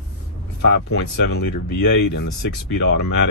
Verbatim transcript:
five point seven liter V eight and the six speed automatic.